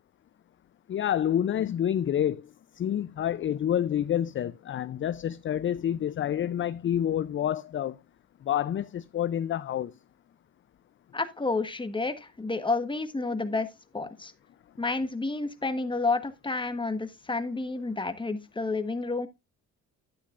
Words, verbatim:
Yeah, Luna is doing great. See her usual regal self, and just yesterday she decided my keyboard was the warmest spot in the house. Of course she did. They always know the best spots. Mine's been spending a lot of time on the sunbeam that hits the living room.